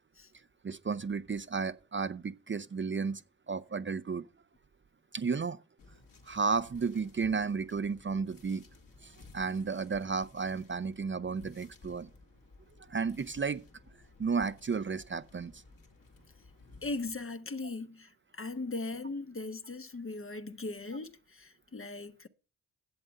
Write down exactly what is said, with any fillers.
Responsibilities are our biggest villains of adulthood. You know, half the weekend I am recovering from the week, and the other half I am panicking about the next one. And it's like no actual rest happens. Exactly. And then there's this weird guilt, like